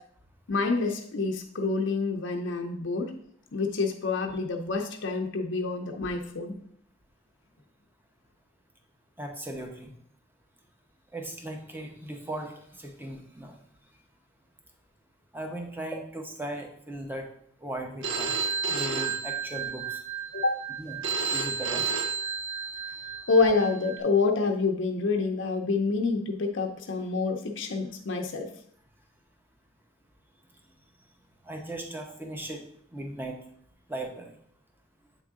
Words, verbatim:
mindlessly scrolling when I'm bored, which is probably the worst time to be on the, my phone. Absolutely. It's like a default setting now. I've been trying to fi- fill that void with uh, reading actual books, no, physical ones. Oh, I love that. What have you been reading? I've been meaning to pick up some more fictions myself. I just uh, finished Midnight Library